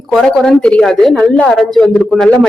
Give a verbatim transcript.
குறை குறைன்னு தெரியாது, நல்லா அரைஞ்சு வந்திருக்கும், நல்ல